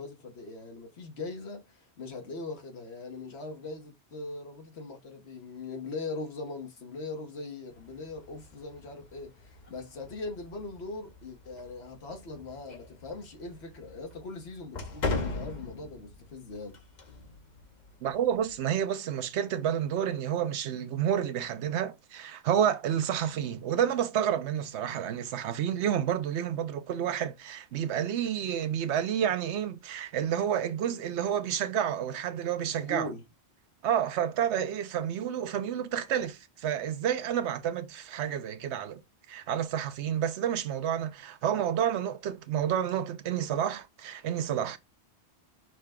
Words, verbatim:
يعني مفيش جايزة مش هتلاقيه واخدها، يعني مش عارف جايزة رابطة المحترفين، بلاير اوف ذا مانث، بلاير اوف ذا يير، بلاير اوف ذا مش عارف ايه. بس هتيجي عند البالون دور يعني هتعصلك معاه، ما تفهمش ايه الفكرة يا اسطى. كل سيزون بتشوف، مش عارف الموضوع ده مستفز يعني. ما هو بص ما هي بص مشكلة البالون دور ان هو مش الجمهور اللي بيحددها، هو الصحفيين. وده انا بستغرب منه الصراحة، لان الصحفيين ليهم برضو ليهم برضو كل واحد بيبقى ليه بيبقى ليه يعني ايه اللي هو الجزء اللي هو بيشجعه او الحد اللي هو بيشجعه. ميول. اه فبتاع ده ايه فميوله فميوله بتختلف. فازاي انا بعتمد في حاجه زي كده على على الصحفيين؟ بس ده مش موضوعنا. هو موضوعنا نقطه موضوعنا نقطه اني صلاح اني صلاح